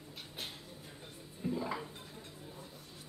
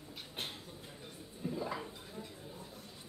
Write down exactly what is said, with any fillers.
(no speech)